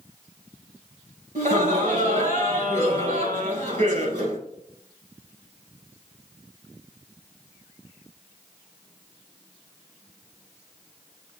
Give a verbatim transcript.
(no speech)